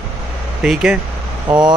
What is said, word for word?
ठीक है। और